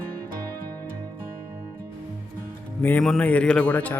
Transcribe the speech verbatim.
మేమున్న ఏరియాలో కూడా చాలా